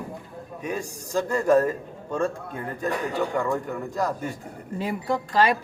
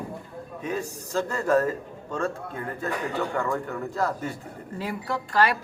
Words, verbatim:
हे सगळे गाळे परत घेण्याच्या त्याच्यावर कारवाई करण्याचे आदेश दिले. नेमकं काय